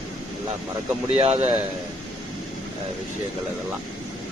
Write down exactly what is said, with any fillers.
எல்லாம் மறக்க முடியாத விஷயங்கள் அதெல்லாம்.